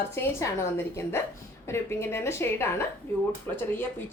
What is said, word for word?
ചേഞ്ചാണ് വന്നിരിക്കുന്നത്. ഒരു പിങ്കിൻ്റെ തന്നെ ഷെയ്ഡാണ്. ബ്യൂട്ടിഫുൾ ചെറിയ